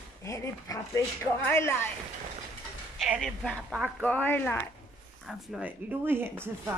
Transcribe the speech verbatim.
Er det papegøjeleg? Er det papegøjeleg? Han fløj lige hen til far.